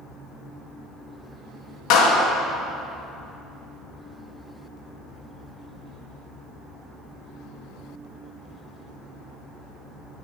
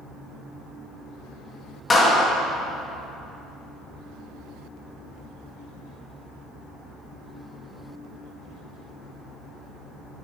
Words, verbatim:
(no speech)